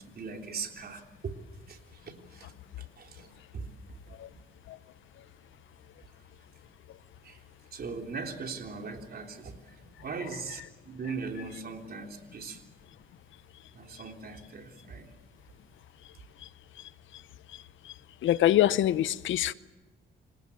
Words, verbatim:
be like a scar. So next question I'd like to ask is, why is being alone sometimes peaceful and sometimes terrifying? Like, are you asking if it's peaceful?